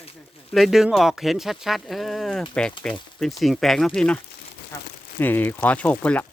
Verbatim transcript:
เลยดึงออกเห็นชัดๆเออแปลกๆเป็นสิ่งแปลกเนาะพี่เนาะครับนี่ขอโชคเพิ่นละ